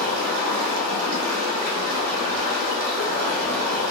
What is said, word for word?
(no speech)